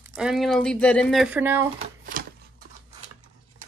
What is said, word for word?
I'm gonna leave that in there for now.